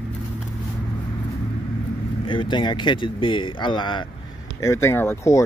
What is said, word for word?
Everything I catch is big. I lied. Everything I record